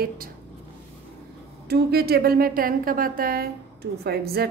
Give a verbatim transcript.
Eight. To के table में ten कब आता है? टू फाइव ज़ा